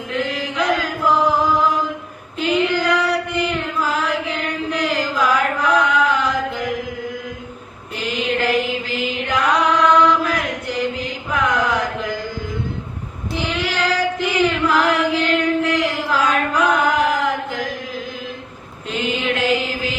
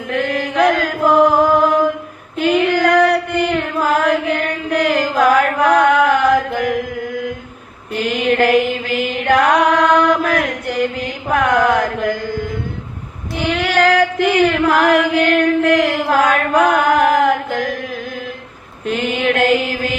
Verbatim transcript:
போல் இல்லத்தில் மகிழ்ந்து வாழ்வார்கள். இடைவிடாமல் ஜெபிப்பார்கள். இல்லத்தில் மகிழ்ந்து வாழ்வார்கள். இடைவி